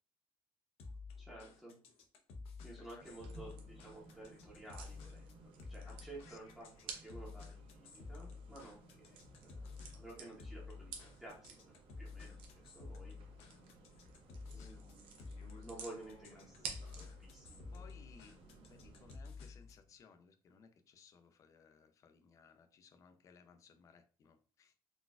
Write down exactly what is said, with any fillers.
Certo. Io sono anche molto, diciamo, territoriali, cioè accettano il fatto che uno vada in visita, ma non che, a meno che non decida proprio di distanziarsi, come più o meno spesso voi, non vogliono integrarsi troppo. Poi, vedi, come anche sensazioni, perché non è che c'è solo Fa- Favignana, ci sono anche l'Evans e il Marettimo.